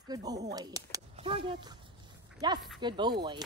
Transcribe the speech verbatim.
Good boy. Target. Yes, good boy.